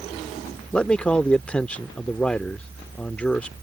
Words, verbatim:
Let me call the attention of the writers on jurisprudence